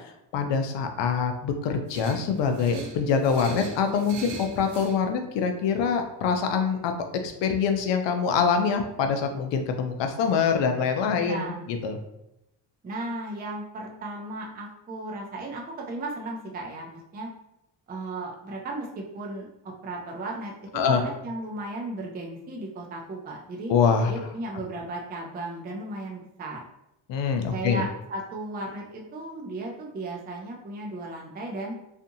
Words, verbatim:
Pada saat bekerja sebagai penjaga warnet atau mungkin operator warnet, kira-kira perasaan atau experience yang kamu alami apa pada saat mungkin ketemu customer dan lain-lain, Iya. gitu? Nah, yang pertama aku rasain, aku keterima seneng sih, Kak, ya. Maksudnya, eee, mereka meskipun operator warnet, itu Heeh. warnet yang lumayan bergengsi di kotaku, Kak. Jadi dia Wah. punya beberapa cabang dan lumayan besar. Mmm, Kayak oke. satu warnet itu dia tuh biasanya punya dua lantai dan